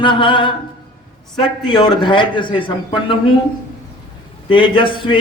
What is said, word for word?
शक्ति और धैर्य से संपन्न हूँ, तेजस्वी